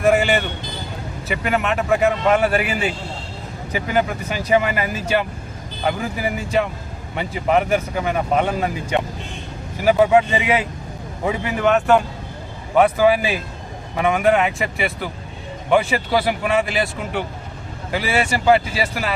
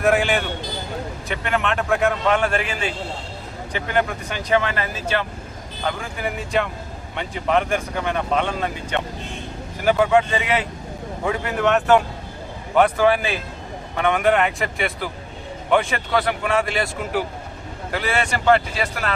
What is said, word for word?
జరగలేదు. చెప్పిన మాట ప్రకారం పాలన జరిగింది. చెప్పిన ప్రతి సంక్షేమాన్ని అందించాం, అభివృద్ధిని అందించాం, మంచి పారదర్శకమైన పాలనను అందించాం. చిన్న పొరపాటు జరిగాయి, ఓడిపోయింది వాస్తవం. వాస్తవాన్ని మనం అందరం యాక్సెప్ట్ చేస్తూ భవిష్యత్తు కోసం పునాదులు వేసుకుంటూ తెలుగుదేశం పార్టీ చేస్తున్న